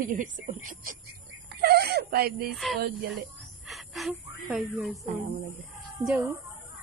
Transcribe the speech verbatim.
years old. Five days old, gali. Five years old. Joe?